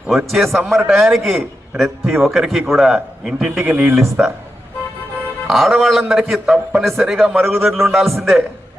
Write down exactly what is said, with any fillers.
వచ్చే సమ్మర్ టయానికి ప్రతి ఒక్కరికి కూడా ఇంటింటికి నీళ్ళు ఇస్తా. ఆడవాళ్ళందరికీ తప్పనిసరిగా మరుగుదొడ్లు ఉండాల్సిందే.